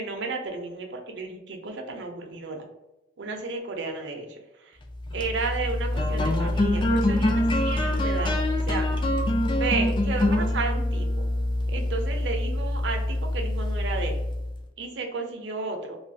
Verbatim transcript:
No me la terminé porque yo dije, qué cosa tan aburridora. Una serie coreana, de hecho. Era de una cuestión de familia, pero se había nacido de edad. O sea, ve, quedó embarazada un tipo. Entonces le dijo al tipo que el hijo no era de él. Y se consiguió otro.